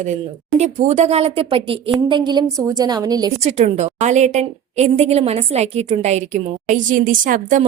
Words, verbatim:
തന്റെ ഭൂതകാലത്തെ പറ്റി എന്തെങ്കിലും സൂചന അവന് ലഭിച്ചിട്ടുണ്ടോ? ബാലേട്ടൻ എന്തെങ്കിലും മനസ്സിലാക്കിയിട്ടുണ്ടായിരിക്കുമോ? വൈജയന്തി ശബ്ദം